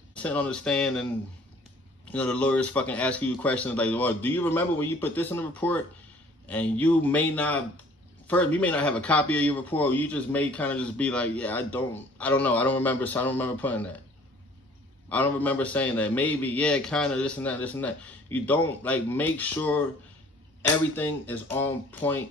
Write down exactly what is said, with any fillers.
sitting on the stand and, you know, the lawyer's fucking asking you questions like, well, do you remember when you put this in the report? And you may not, first, you may not have a copy of your report, or you just may kind of just be like, yeah, I don't, I don't know. I don't remember, so I don't remember putting that. I don't remember saying that. Maybe, yeah, kind of this and that, this and that. You don't, like, make sure everything is on point